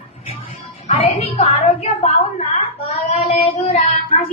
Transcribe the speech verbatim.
అరే నీకు ఆరోగ్యం బాగుందా? బాగాలేదురా.